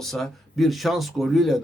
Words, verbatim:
olsa bir şans golüyle